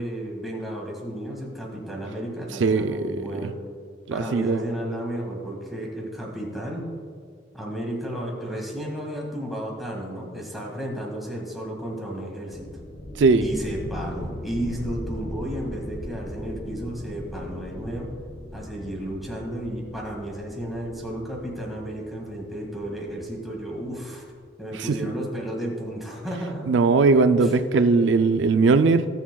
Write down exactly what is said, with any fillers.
Vengadores Unidos, el Capitán América, esa escena es muy Sí, buena. Para mí esa clásico. escena es la mejor porque el Capitán América lo, recién lo había tumbado Thanos, ¿no? Estaba enfrentándose él solo contra un ejército. Y Sí, se paró, y lo tumbó y en vez de quedarse en el piso se paró de nuevo a seguir luchando. Y para mí esa escena del solo Capitán América enfrente de todo el ejército, yo, uff, se me pusieron los pelos de punta. no, y cuando pesca el, el, el Mjolnir.